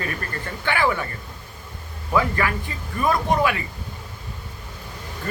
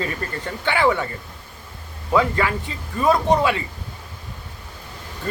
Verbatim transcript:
Verification करावं लागेल. पण ज्यांची क्युअर कोडवाली